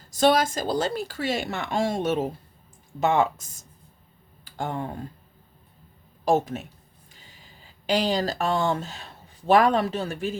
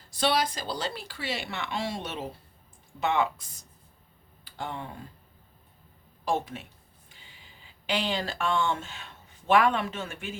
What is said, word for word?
So I said, well, let me create my own little box um, opening. And um, while I'm doing the video,